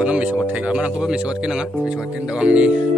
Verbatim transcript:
Nang misokot thega mana ko ba misokot kinanga misokot kin dawang ni